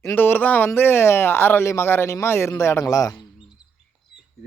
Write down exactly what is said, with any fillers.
இந்த ஊர் தான் வந்து ஆரவள்ளி மகாராணியம்மா இருந்த இடங்களா?